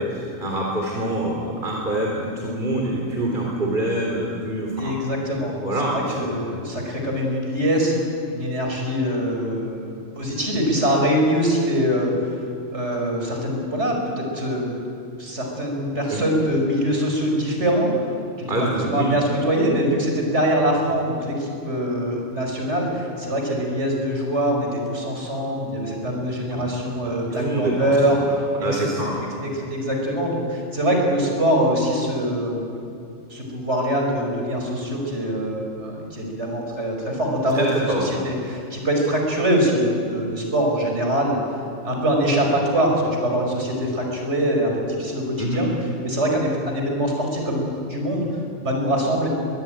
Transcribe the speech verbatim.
Un rapprochement incroyable où tout le monde et plus aucun problème, plus enfin, Exactement. C'est vrai voilà, que ça crée comme une liesse, une énergie, heu, positive et puis ça réunit aussi les, heu heu, certaines voilà, peut-être, heu, certaines personnes de milieux sociaux différents qui étaient ouais, pas tout à forcément amenées à fait. se côtoyer, mais vu que c'était derrière la France, donc l'équipe, heu, nationale, c'est vrai qu'il y avait une liesse de joie, on était tous ensemble, il y avait cette fameuse génération, heu, Tout le Black monde est Power, ensemble, ouais, c'est exact ça. ex ex exactement, donc c'est vrai que le sport a aussi ce ce pouvoir-là de de liens sociaux qui est, heu, qui est évidemment très très fort, notamment Très, dans très une fort. société qui peut être fracturée aussi. Le le sport en général, un peu un échappatoire, parce que tu peux avoir une société fracturée et un peu difficile au Mmh quotidien, mh. mais c'est vrai qu'un é un événement sportif comme une coupe du monde va nous rassembler.